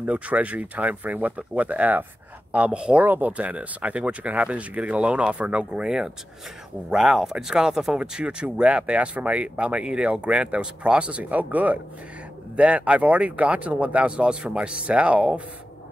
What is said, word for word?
no treasury time frame. What the, what the F? Um, horrible, Dennis. I think what you're going to happen is you're getting a loan offer, no grant. Ralph, I just got off the phone with tier two rep. They asked for my about my E D L grant that was processing. Oh, good. Then I've already got to the one thousand dollars for myself.